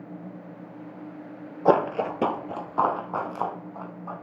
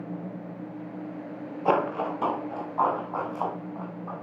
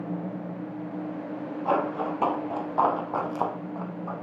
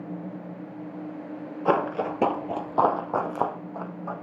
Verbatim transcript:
(no speech)